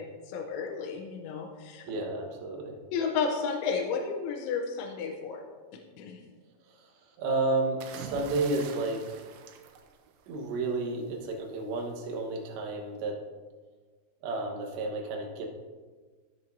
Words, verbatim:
So early, you know. You about Sunday. What do you reserve Sunday for? Um, Sunday is like really it's like, okay, one, it's the only time that um the family kind of get